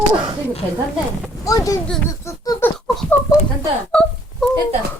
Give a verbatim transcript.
괜찮네. 어, 괜찮다. 됐다.